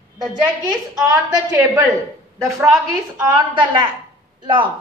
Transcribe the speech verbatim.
The jug is on the table. The frog is on the log.